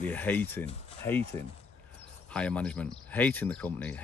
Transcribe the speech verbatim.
They're hating, hating higher management, hating the company.